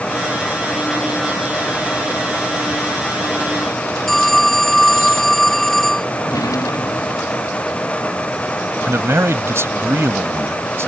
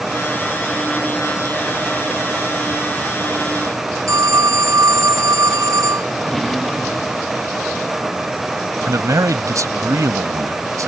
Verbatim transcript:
And a very disagreeable one.